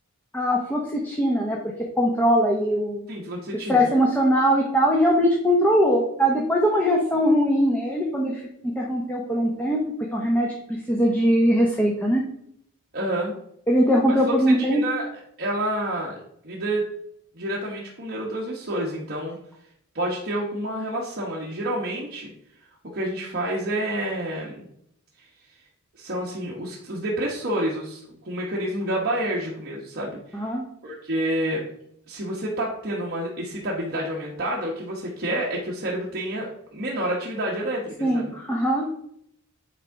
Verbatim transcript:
A fluoxetina, né, porque controla aí o Sim, estresse emocional e tal, e realmente controlou. Tá? Depois de uma reação ruim nele, quando ele interrompeu por um tempo, porque é um remédio que precisa de receita, né? Aham. Ele Mas interrompeu por um tempo. fluoxetina, ela lida diretamente com neurotransmissores, então pode ter alguma relação ali. Geralmente, o que a gente faz é são assim, os, os depressores, os, com mecanismo GABAérgico mesmo, sabe? Aham. Porque se você está tendo uma excitabilidade aumentada, o que você quer é que o cérebro tenha menor atividade elétrica, Sim, sabe? aham.